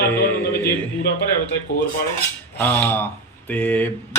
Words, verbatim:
ਪੂਰਾ ਭਰਿਆ ਹੋਇਆ ਇੱਕ ਹੋਰ ਪਾ ਲਓ। ਹਾਂ ਤੇ